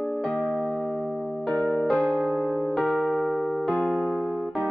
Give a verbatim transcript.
(no speech)